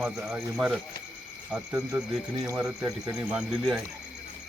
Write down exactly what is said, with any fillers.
इमारत अत्यंत देखणी इमारत त्या ठिकाणी बांधलेली आहे।